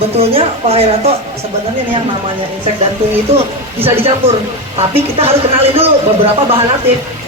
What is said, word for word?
Sebetulnya Pak Herato, sebenarnya nih yang namanya insek dan fungi itu bisa dicampur, tapi kita harus kenalin dulu beberapa bahan aktif.